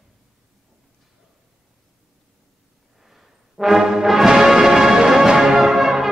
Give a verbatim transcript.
(no speech)